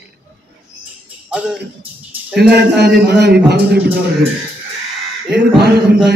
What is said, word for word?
அது ಲಿಂಗಾಯತ ಮತ ವಿಭಾಗದಲ್ಲಿ ಬಿಟ್ಟವರು ಏನು ಭಾರತ